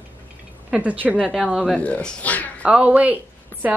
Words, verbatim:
I have to trim that down a little bit. Yes. Oh wait, so